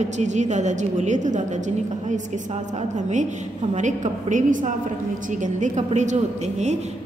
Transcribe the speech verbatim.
बच्चे जी दादाजी बोले तो दादाजी ने कहा इसके साथ साथ हमें हमारे कपड़े भी साफ रखने चाहिए। गंदे कपड़े जो होते हैं